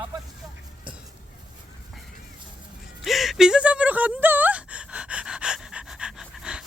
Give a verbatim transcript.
미수 잡으러 간다.